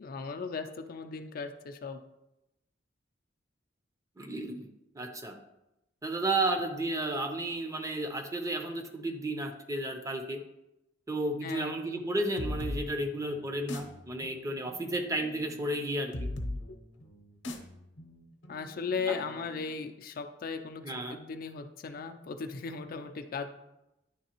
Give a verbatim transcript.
আমারও ব্যস্ততম দিন কাটছে সব। আচ্ছা। তা দাদা আর দি আপনি মানে আজকে তো এখন তো ছুটির দিন আজকে আর কালকে। তো কিছু হ্যাঁ। এমন কিছু করেছেন মানে যেটা রেগুলার করেন না? মানে একটুখানি অফিসের টাইম থেকে সরে গিয়ে আরকি? আসলে আ আমার এই সপ্তাহে কোনো হ্যাঁ। ছুটির দিনই হচ্ছে না। প্রতিদিনই মোটামুটি কাজ